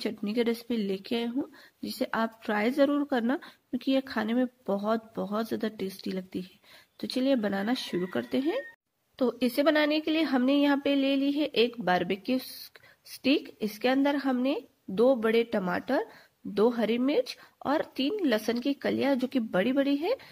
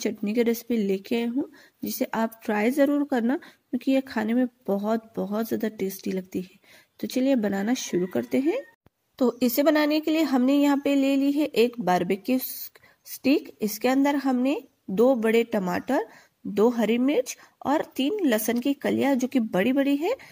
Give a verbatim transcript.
चटनी की रेसिपी लेके आई हूँ, जिसे आप ट्राई ज़रूर करना क्योंकि ये खाने में बहुत बहुत ज़्यादा टेस्टी लगती है। तो चलिए बनाना शुरू करते हैं। तो इसे बनाने के लिए हमने यहाँ पे ले ली है एक बारबेक्यू स्टिक। इसके अंदर हमने दो बड़े टमाटर, दो हरी मिर्च और तीन लहसुन की कलियां जो कि बड़ी बड़ी है